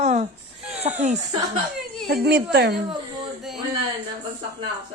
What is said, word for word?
Oh, sa quiz. Nag-midterm. Wala na, bagsak na ako.